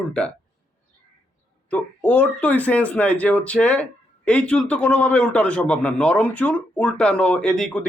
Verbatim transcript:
চুলটা, তো ওর তো সেন্স নাই যে হচ্ছে এই চুল তো কোনোভাবে উল্টানো সম্ভব না, নরম চুল উল্টানো এদিক ওদিক